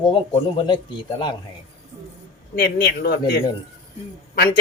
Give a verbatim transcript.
ปูวงกลมเพิ่นได้ตีตารางให้เน้นๆรวดเน้นๆมัน